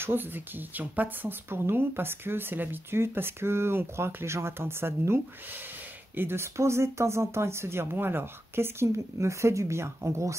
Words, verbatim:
choses qui n'ont pas de sens pour nous, parce que c'est l'habitude, parce qu'on croit que les gens attendent ça de nous. Et de se poser de temps en temps et de se dire, bon alors, qu'est-ce qui me fait du bien? En gros,